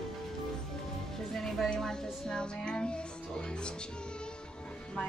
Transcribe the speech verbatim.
Does anybody want the snowman? My